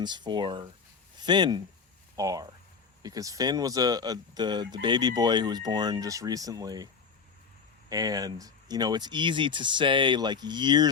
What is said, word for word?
for Finn are, because Finn was a, a the the baby boy who was born just recently, and you know it's easy to say like years